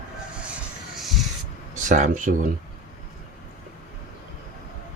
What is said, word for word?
สามศูนย์